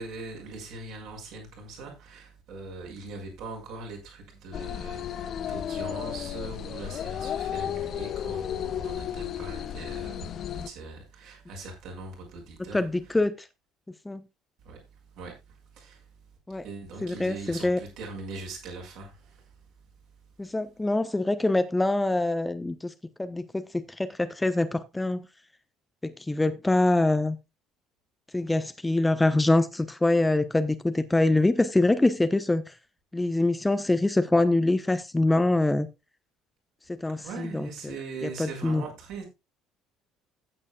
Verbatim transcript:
heu, les séries à l'ancienne comme ça, heu, il y avait pas encore les trucs de d'audience où la série se fait annuler quand on n'atteint pas un tel, heu, c'est un certain nombre Ah, tu as d'auditeurs. des cotes, c'est ça? Ouais, ouais Ouais, et c'est donc ils vrai, c'est ils sont plus vrai. terminés jusqu'à la fin. C'est ça. Non, c'est vrai que maintenant, heu, tout ce qui est code d'écoute, c'est très, très, très important. Fait qu'ils veulent pas, heu, tu sais, gaspiller leur argent si toutefois, heu, le code d'écoute est pas élevé. Parce que c'est vrai que les séries se les émissions séries se font annuler facilement, heu, ces temps-ci, Ouais, donc heu, il y a c'est pas c'est de vraiment très